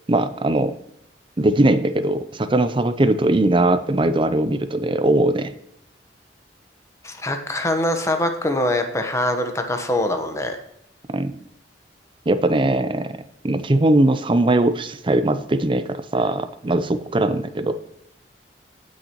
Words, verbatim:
まあ、あの、できないんだけど、魚さばけるといいなって毎度あれを見るとね、思うね。魚さばくのはやっぱりハードル高そうだもんね。うん。やっぱね、まあ、基本のさんばいおろしさえまずできないからさ、まずそこからなんだけど、